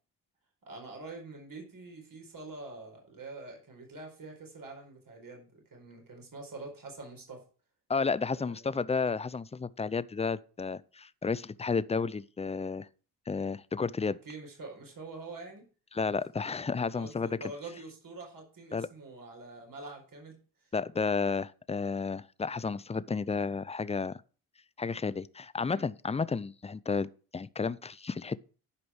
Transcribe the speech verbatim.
انا قريب من بيتي في صالة اللي هي كان بيتلعب فيها كأس العالم بتاع اليد، كان كان اسمها صالة حسن مصطفى. اه لا، ده حسن مصطفى، ده حسن مصطفى بتاع اليد ده، ده رئيس الاتحاد الدولي ل- آه، لكرة اليد. اوكي، مش هو مش هو هو يعني. لا لا، ده حسن هو مش مصطفى ده كان. للدرجة دي أسطورة حاطين لا لا اسمه على ملعب كامل. لا، ده آه لا، حسن مصطفى التاني ده حاجة حاجة خيالية. عامة عامة انت، يعني الكلام في في الحتة